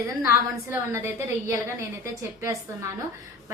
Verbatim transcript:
నా మనసులో ఉన్నదైతే రియల్ గా నేనైతే చెప్పేస్తున్నాను.